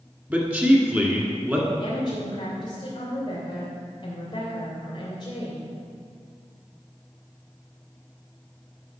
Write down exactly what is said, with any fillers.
But chiefly, let